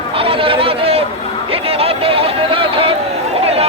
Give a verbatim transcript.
আমাদের মাঝে ইতিমধ্যে উপস্থিত আছেন